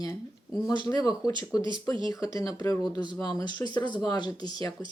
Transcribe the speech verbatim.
Можливо, хоче кудись поїхати на природу з вами, щось розважитись якось.